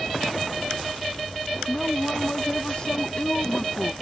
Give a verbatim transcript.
No one was ever so ill before.